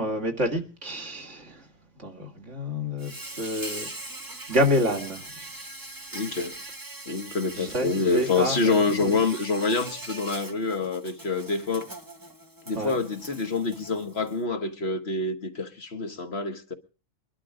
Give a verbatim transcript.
euh, métallique. Attends, je regarde. C'est Gamelan. Nickel. Je ne connais pas trop. Mais, enfin, si j'en, j'en, vois, j'en voyais un petit peu dans la rue euh, avec euh, des fois, des, ouais. fois euh, des, des gens déguisés en dragon avec euh, des, des percussions, des cymbales, et cetera.